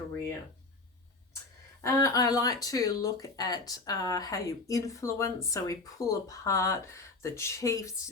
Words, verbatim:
career. Uh, I like to look at uh, how you influence. So we pull apart the chiefs,